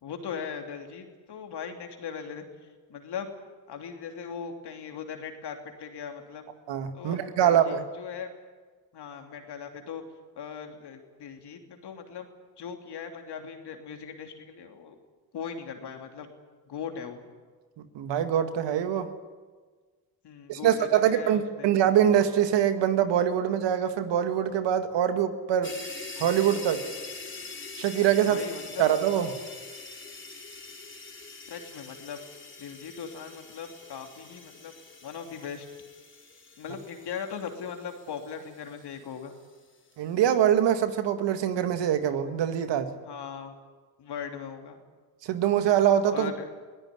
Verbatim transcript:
वो तो है, दलजीत तो भाई नेक्स्ट लेवल है। मतलब अभी जैसे वो कहीं वो उधर रेड कारपेट पे गया, मतलब हाँ, तो मेट गाला पे। दिलजीत जो है, हाँ मेट गाला पे तो अ, दिलजीत ने तो मतलब जो किया है पंजाबी म्यूजिक इंडस्ट्री के लिए, वो कोई नहीं कर पाया, मतलब गोट है वो। भाई गॉड तो है ही वो। हम्म, इसने गोट है सोचा जो था कि किया है पं, उसने। पंजाबी इंडस्ट्री से एक बंदा बॉलीवुड में जाएगा, फिर बॉलीवुड के बाद और भी ऊपर हॉलीवुड तक शकीरा के साथ वही जा मतलब, रहा था वो। सच में मतलब दिलजीत दोसांझ मतलब काफी ही मतलब वन ऑफ द बेस्ट, मतलब इंडिया का तो सबसे मतलब पॉपुलर सिंगर में से एक होगा। इंडिया वर्ल्ड में सबसे पॉपुलर सिंगर में से एक है वो, दलजीत आज। हाँ, वर्ल्ड में होगा। सिद्धू मूसेवाला होता तो और